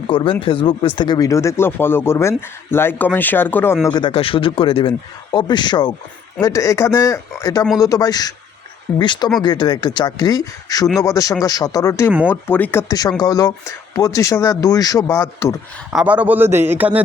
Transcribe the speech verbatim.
করবেন, Facebook page থেকে video দেখলে ফলো করবেন, লাইক কমেন্ট শেয়ার করে অন্যকে দেখার সুযোগ করে দেবেন। অফিস সহক এটা এখানে এটা মূলত ভাই বিশতম গ্রেডের একটা চাকরি। শূন্য পদের সংখ্যা সতেরোটি, মোট পরীক্ষার্থীর সংখ্যা হলো পঁচিশ হাজার দুইশো বাহাত্তর। আবারও বলে দেই এখানে